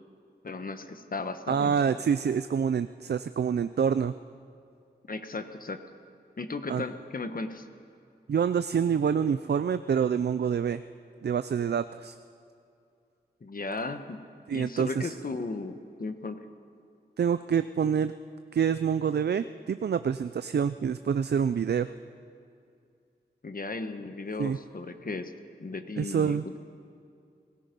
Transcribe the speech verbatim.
pero no es que está basado en Ah, sí, sí, es como un, en- se hace como un entorno. Exacto, exacto. ¿Y tú qué Ah, tal? ¿Qué me cuentas? yo ando haciendo igual un informe, pero de MongoDB, de base de datos. Ya, Sí, ¿y sobre qué es entonces tu, tu informe? tengo que poner qué es MongoDB, tipo una presentación y después hacer un video. Ya, el video Sí, sobre qué es, de ti eso, mismo.